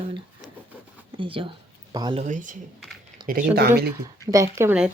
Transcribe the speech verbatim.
এই যে ভালো হয়েছে, এটা কিন্তু আমি লিখি ব্যাক ক্যামেরায়